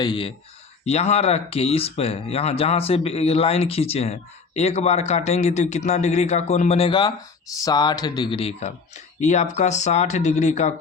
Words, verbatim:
ये यहाँ रख के इस पे, यहाँ जहाँ से लाइन खींचे हैं एक बार काटेंगे तो कितना डिग्री का कोण बनेगा, साठ डिग्री का। ये आपका साठ डिग्री का